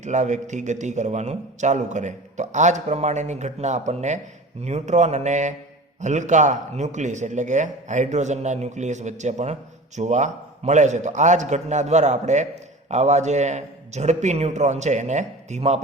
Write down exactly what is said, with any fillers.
એટલા વેગથી ગતિ કરવાનું ચાલુ કરે. તો આ જ પ્રમાણેની ઘટના આપણને ન્યુટ્રોન અને હલકા ન્યુક્લિયસ એટલે કે હાઇડ્રોજનના ન્યુક્લિયસ વચ્ચે પણ જોવા મળે છે. તો આ જ ઘટના દ્વારા આપણે આવા જે ઝડપી ન્યુટ્રોન છે એને ધીમા